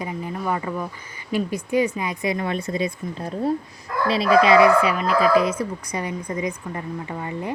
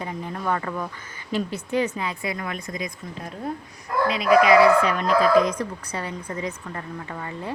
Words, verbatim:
నేను water నింపిస్తే snacks అయిన వాళ్ళు చదివేసుకుంటారు. నేను ఇంకా క్యారేజెస్ అవన్నీ కట్టేసి బుక్స్ అవన్నీ చదివేసుకుంటారు అనమాట వాళ్ళే.